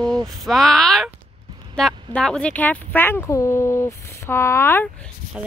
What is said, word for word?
far. That that was a cat Franco far.